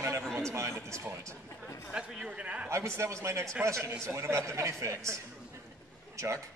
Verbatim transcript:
on everyone's mind at this point. That's what you were going to ask. I was. That was my next question, is what about the minifigs? Chuck?